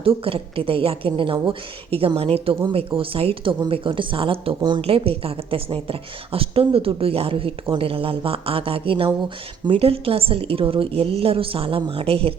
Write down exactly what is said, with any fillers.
ಅದು ಕರೆಕ್ಟ್ ಇದೆ. ಯಾಕೆಂದರೆ ನಾವು ಈಗ ಮನೆ ತೊಗೊಬೇಕು, ಸೈಟ್ ತೊಗೊಬೇಕು ಅಂದರೆ ಸಾಲ ತೊಗೊಂಡ್ಲೇಬೇಕಾಗತ್ತೆ ಸ್ನೇಹಿತರೆ. ಅಷ್ಟೊಂದು ದುಡ್ಡು ಯಾರು ಇಟ್ಕೊಂಡಿರಲ್ಲ ಅಲ್ವಾ. ಹಾಗಾಗಿ ನಾವು ಮಿಡಲ್ ಕ್ಲಾಸಲ್ಲಿ ಇರೋರು ಎಲ್ಲರೂ ಸಾಲ ಮಾಡೇ ಇರ್ತಾರೆ.